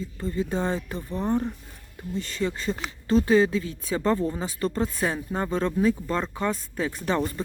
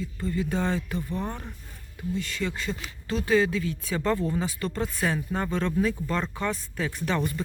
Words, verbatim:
відповідає товар. Тому що якщо... Тут, дивіться, бавовна сто відсотків, виробник Баркас Текс. Да,